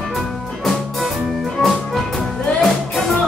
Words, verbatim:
(no speech)